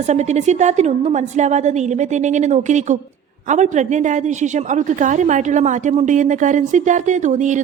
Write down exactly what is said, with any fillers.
സമയത്തിന് സിദ്ധാർത്ഥിനൊന്നും മനസ്സിലാവാതെ നീലിമയെ തന്നെ ഇങ്ങനെ നോക്കി നിൽക്കും. അവൾ പ്രഗ്നന്റ് ആയതിനു ശേഷം അവൾക്ക് കാര്യമായിട്ടുള്ള മാറ്റമുണ്ട് എന്ന കാര്യം സിദ്ധാർത്ഥിന് തോന്നിയിരുന്നു.